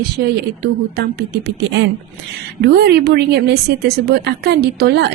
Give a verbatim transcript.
Malaysia iaitu hutang P T P T N. dua ribu ringgit Malaysia tersebut akan ditolak